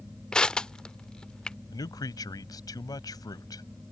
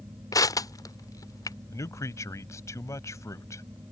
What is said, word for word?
The new creature eats too much fruit.